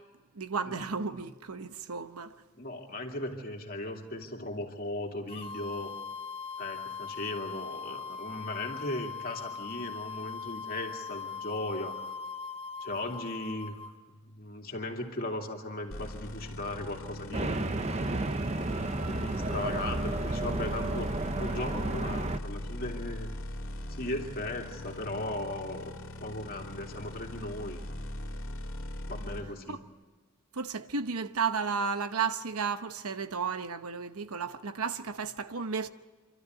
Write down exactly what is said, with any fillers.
di quando eravamo piccoli, insomma. No, anche perché cioè, io spesso trovo foto, video eh, che facevano, erano veramente casa piena, un momento di festa, di gioia. Cioè oggi non c'è neanche più la cosa, sembra quasi di cucinare qualcosa di stravagante. Dice vabbè, tanto un giorno alla fine sì è festa, però poco cambia, siamo tre di noi, va bene così. Forse è più diventata la, la classica, forse è retorica quello che dico, la, la classica festa commerciale